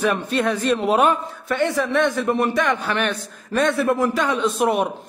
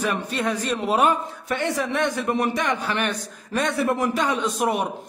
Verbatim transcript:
في هذه المباراة. فإذا نازل بمنتهى الحماس، نازل بمنتهى الإصرار.